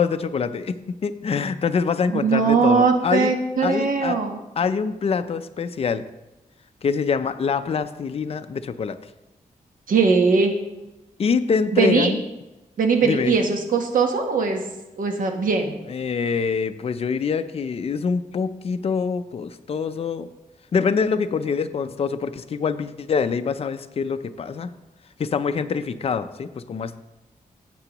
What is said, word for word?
de chocolate. Entonces vas a encontrar de todo. No te Hay, hay, hay, creo. hay un plato especial que se llama la plastilina de chocolate. ¿Qué? Y te entregan, Vení, vení, vení. ¿Y eso dime, es costoso o es, o es bien? eh, pues yo diría que es un poquito costoso. Depende de lo que consideres costoso, porque es que igual Villa de Leyva, ¿sabes qué es lo que pasa? Que está muy gentrificado, ¿sí? Pues como es